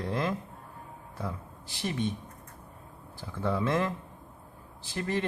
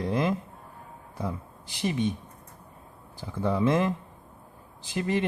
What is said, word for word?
다음 십이. 자, 그 다음에 십일에